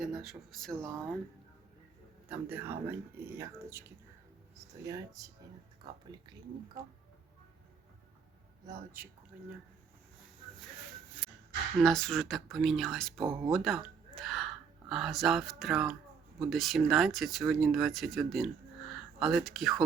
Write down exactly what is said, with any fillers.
Для нашого села, там де гавань і яхточки стоять, і така поліклініка за очікування. У нас вже так помінялась погода, а завтра буде сімнадцять, сьогодні двадцять один, але такий холодний.